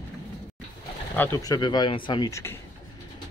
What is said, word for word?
A tu przebywają samiczki.